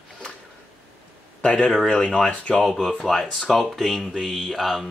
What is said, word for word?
They did a really nice job of like sculpting the um,